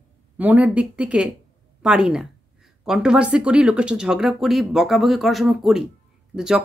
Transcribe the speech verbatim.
মনের দিক থেকে পারি না। কন্ট্রোভার্সি করি, লোকের সাথে ঝগড়া করি, বকাবকি করার সময় করি, কিন্তু